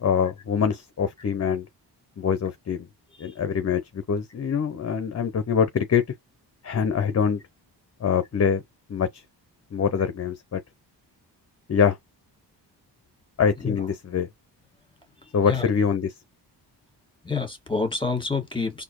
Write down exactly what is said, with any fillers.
uh, women of team and boys of team in every match, because you know, and I'm talking about cricket, and I don't uh, play much more other games, but yeah, I think in Yeah, this way. So what's yeah, your view on this? yeah. Sports also keeps